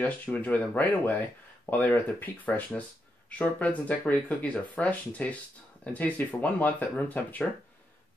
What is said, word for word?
suggest you enjoy them right away while they are at their peak freshness. Shortbreads and decorated cookies are fresh and taste and tasty for one month at room temperature.